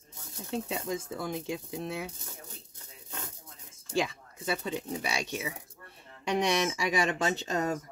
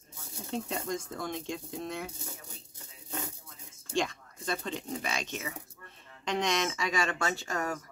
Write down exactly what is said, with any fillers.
I think that was the only gift in there. Yeah, because I put it in the bag here. And then I got a bunch of